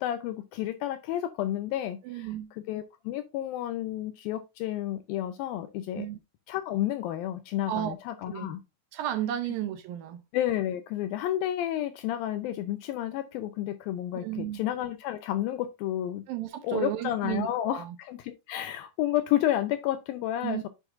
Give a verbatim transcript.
걷다 그리고 길을 따라 계속 걷는데 음. 그게 국립공원 지역쯤이어서 이제 음. 차가 없는 거예요, 아 지나가는 차가. 그렇구나. 차가 안 다니는 곳이구나. 네네네. 그래서 이제 한 대 지나가는데 이제 눈치만 살피고 근데 그 뭔가 이렇게 음. 지나가는 차를 잡는 것도 음 무섭죠. 어렵잖아요. 여유주의니까. 근데 뭔가 도저히 안 될 것 같은 거야. 음. 그래서